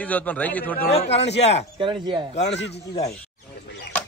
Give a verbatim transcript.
પણ રહી ગઈ થોડું થોડું કારણ છે કારણ છે કારણ છે જીતી જાય।